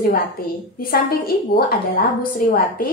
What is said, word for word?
Sriwati. Di samping ibu adalah Bu Sriwati